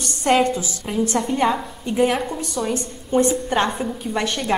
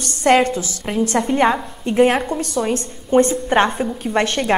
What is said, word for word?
certos para a gente se afiliar e ganhar comissões com esse tráfego que vai chegar